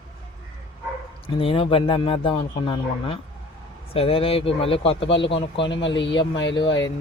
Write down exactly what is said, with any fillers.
నేను బండి అమ్మేద్దాం అనుకున్నాను మొన్న. సరేలే ఇప్పుడు మళ్ళీ కొత్త బళ్ళు కొనుక్కొని మళ్ళీ ఈఎంఐలు అవన్నీ